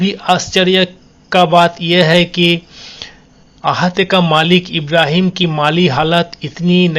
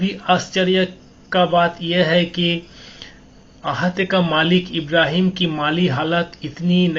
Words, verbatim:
भी आश्चर्य का बात यह है कि आहत का मालिक इब्राहिम की माली हालत इतनी